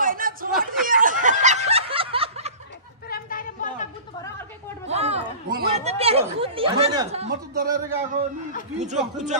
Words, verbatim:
हैन छोड दियो प्रेमदाइले बोल्दा बुत भएर अर्कै कोर्टमा जानु म त बिहान कुद दियो म त डराएर गएको नि कुचो कुचो